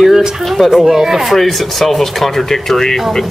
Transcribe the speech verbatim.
here, but oh well, the phrase itself was contradictory. Oh. But